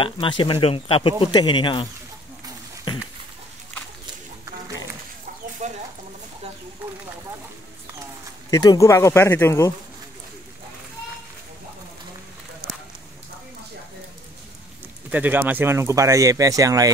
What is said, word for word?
Masih mendung, kabut putih ini. Ha. Ditunggu Pak Kobar, ditunggu. Kita juga masih menunggu para Y P S yang lain.